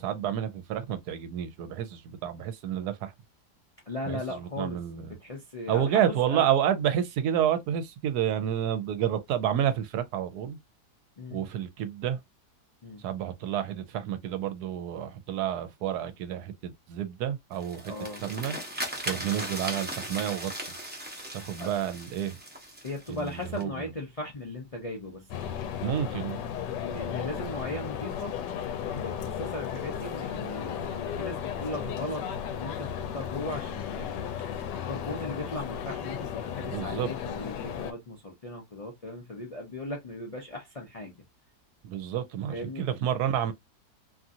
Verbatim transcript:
ساعات باعملها في الفراخ ما بتعجبنيش، ما باحسش بطعم، باحس إن ده فحم، لا ما لا باحسش لا بطعم خالص، ال بتحس يعني أوقات بص والله، انا. أوقات باحس كده وأوقات باحس كده، يعني أنا جربتها باعملها في الفراخ على طول مم. وفي الكبدة. مم. ساعات بحط لها حتة فحمة كده برضو، أحط لها في ورقة كده حتة زبدة أو حتة اه سمنة، تروح منزل عليها الفحمية وغطي، تاخد بقى الإيه، هي بتبقى على اللي حسب هو نوعية الفحم اللي انت جايبه بس. ممكن. يعني لازم نوعية نظيفة مخصصة للحاجات دي. في ناس بتقول لك غلط ان انت تحطها جوه عشان الكربون اللي بيطلع من الفحم ده بيبقى محتبس بالظبط. عليه في مواد مسرطنة وكده تمام، فبيبقى بيقول لك ما بيبقاش احسن حاجة. بالظبط، ما عشان فاهمني. كده في مرة أنا عم...